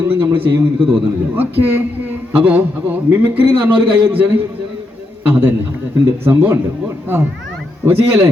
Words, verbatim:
നമ്മൾ ചെയ്യുമെന്ന് എനിക്ക് തോന്നുന്നില്ല. ഓക്കെ, അപ്പോ മിമിക്രി എന്ന് പറഞ്ഞ ഒരു കൈ വെച്ചാൽ അതന്നെ ഉണ്ട്, സംഭവം ഉണ്ട്. അപ്പൊ ചെയ്യല്ലേ?